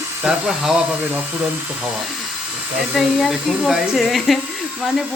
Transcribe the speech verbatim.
তারপর হাওয়া পাবেন, অফুরন্ত হাওয়া। এটা ইয়ার কি করছে মানে